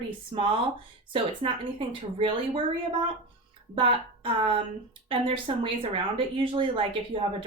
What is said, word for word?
pretty small, so it's not anything to really worry about. But, um, and there's some ways around it usually, like if you have a